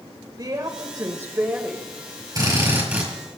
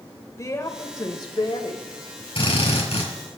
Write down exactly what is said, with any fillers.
The Appletons vary.